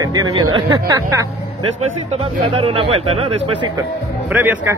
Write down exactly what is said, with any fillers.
Tiene miedo. Despuésito vamos a dar una vuelta, ¿no? Despuésito. Previas